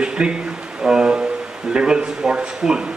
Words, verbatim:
district uh, level sport school.